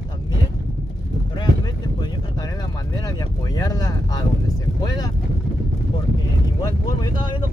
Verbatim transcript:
también realmente pues yo trataré la manera de apoyarla a donde se pueda, porque en igual forma yo estaba viendo